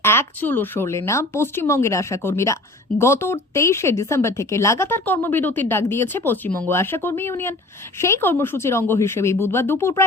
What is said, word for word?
এক চুলও সরলেন না পশ্চিমবঙ্গের আশাকর্মীরা। গত তেইশে ডিসেম্বর থেকে লাগাতার কর্মবিরতির ডাক দিয়েছে পশ্চিমবঙ্গ আশাকর্মী ইউনিয়ন। সেই কর্মসূচির অঙ্গ হিসেবে বুধবার দুপুর প্রায়